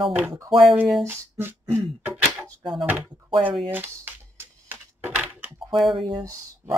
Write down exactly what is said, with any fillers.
on with Aquarius? What's going on with Aquarius? Aquarius, right.